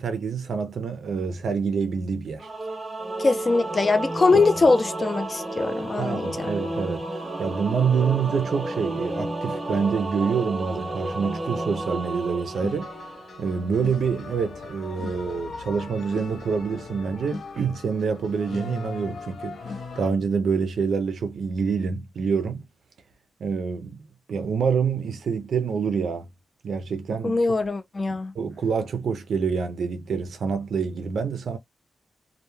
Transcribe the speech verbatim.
herkesin sanatını e, sergileyebildiği bir yer. Kesinlikle. Ya bir komünite oluşturmak istiyorum, Ha, anlayacağım. evet evet. Ya bundan günümüzde çok şey e, aktif bence görüyorum bazen karşıma çıkıyor sosyal medyada vesaire. E, Böyle bir evet e, çalışma düzenini kurabilirsin bence. Senin de yapabileceğine inanıyorum çünkü daha önce de böyle şeylerle çok ilgiliydin biliyorum. E, Ya umarım istediklerin olur ya. Gerçekten çok Umuyorum ya. kulağa çok hoş geliyor yani dedikleri sanatla ilgili. Ben de sanat